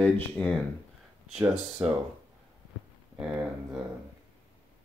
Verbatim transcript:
edge in, just so. And uh,